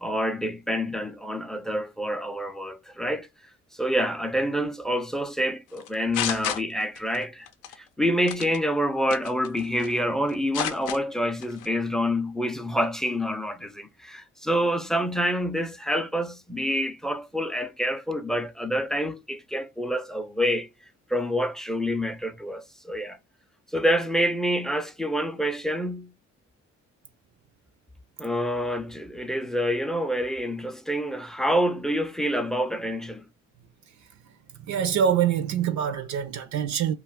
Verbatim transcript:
or dependent on other for our worth, right? So yeah, attendance also shape when uh, we act, right? We may change our word, our behavior, or even our choices based on who is watching or noticing. So sometimes this help us be thoughtful and careful, but other times it can pull us away from what truly matter to us. So yeah. So that's made me ask you one question. Uh, it is, uh, you know, very interesting. How do you feel about attention? Yeah, so when you think about atten- attention,